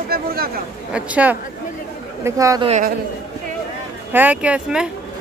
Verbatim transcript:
मुर्गा का। अच्छा दिखा दो यार, है क्या इसमें?